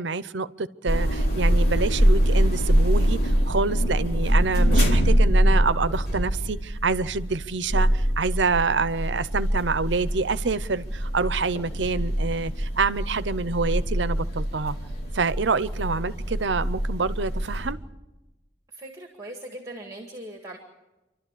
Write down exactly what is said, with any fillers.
معاه في نقطة يعني بلاش الweekend سيبه لي خالص، لإني أنا مش محتاجة إن أنا أبقى ضاغطة نفسي، عايزة أشد الفيشة، عايزة آآ أستمتع مع أولادي، أسافر، أروح أي مكان، آآ أعمل حاجة من هواياتي اللي أنا بطّلتها، فإيه رأيِك لو عملت كده ممكن برضه يتفهّم؟ فكرة كويسة جدًا إن أنتِ تعم